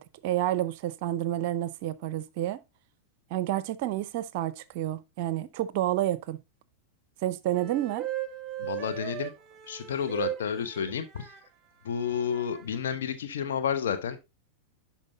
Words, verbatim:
A I ile bu seslendirmeleri nasıl yaparız diye. Yani gerçekten iyi sesler çıkıyor. Yani çok doğala yakın. Sen hiç denedin mi? Vallahi denedim. Süper olur, hatta öyle söyleyeyim. Bu bilinen bir iki firma var zaten.